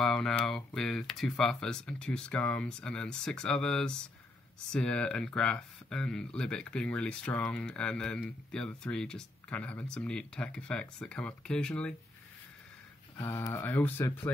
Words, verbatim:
file now with two Fafas and two Scums, and then six others, Sear and Graph and Libic being really strong, and then the other three just kind of having some neat tech effects that come up occasionally. Uh, I also played